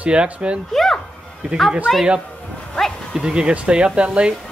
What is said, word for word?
See Axeman? Yeah. You think you can stay up? What? You think you can stay up that late?